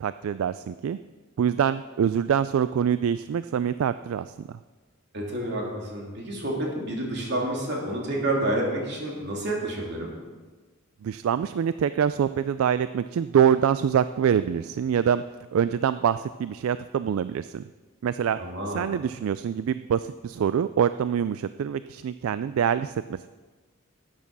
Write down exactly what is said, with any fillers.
takdir edersin ki. Bu yüzden özürden sonra konuyu değiştirmek samimiyeti arttırır aslında. E, tabii haklısın. Peki sohbette biri dışlanmışsa onu tekrar dâhil etmek için nasıl yaklaşabilirim? Dışlanmış birini tekrar sohbete dahil etmek için doğrudan söz hakkı verebilirsin ya da önceden bahsettiği bir şeye atıfta bulunabilirsin. Mesela sen ne Tamam. düşünüyorsun gibi basit bir soru ortamı yumuşatır ve kişinin kendini değerli hissetmesi